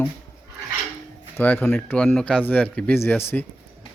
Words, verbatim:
তো এখন একটু অন্য কাজে আর কি বিজি আছি।